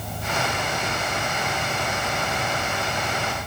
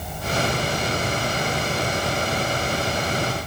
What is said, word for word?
(no speech)